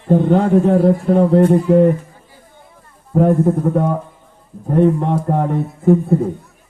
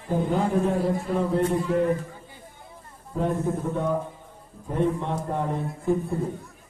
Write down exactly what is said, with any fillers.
ಕರ್ನಾಟಕ ರಕ್ಷಣಾ ವೇದಿಕೆ ಪ್ರಾಯೋಜಕತ್ವದ ಜೈ ಮಾ ಕಾಳಿ ಚಿಂಚಲಿ